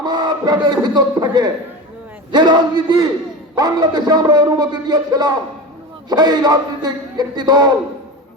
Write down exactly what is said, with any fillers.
আমার পেটের ভিতর থেকে যে রাজনীতি বাংলাদেশে আমরা অনুমতি দিয়েছিলাম, সেই রাজনীতিক একটি দল